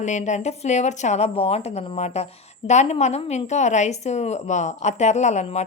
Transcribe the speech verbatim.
ఏంటంటే ఫ్లేవర్ చాలా బాగుంటుందన్నమాట. దాన్ని మనం ఇంకా రైస్ ఆ తెరలాలన్నమాట.